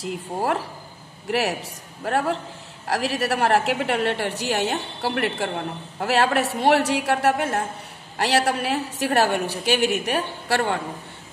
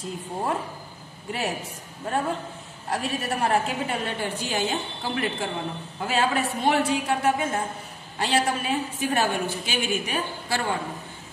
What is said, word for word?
G for grapes. બરાબર. આવી રીતે તમારા કેપિટલ લેટર G અહીંયા કમ્પ્લીટ કરવાનો. હવે આપણે સ્મોલ G કરતા પહેલા અહીંયા તમને શીખડાવેલું છે કેવી રીતે કરવાનું.